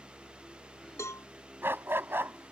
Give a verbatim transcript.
(no speech)